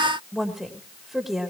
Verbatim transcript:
one thing, forgive.